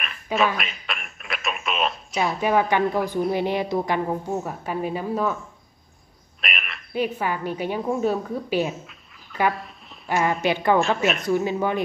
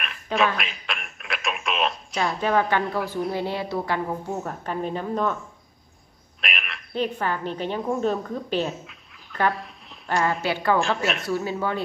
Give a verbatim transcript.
แต่ว่าเป็นเป็นกับตรงตัวจ้ะแต่ว่ากันเก้าศูนย์ไว้แน่ตัวกันของปู่ก็กันไว้น้ำเนาะแม่นเลขฝากนี่ก็ยังคงเดิมคือแปดครับอ่าแปดเก้ากับแปดศูนย์เป็นบ่เล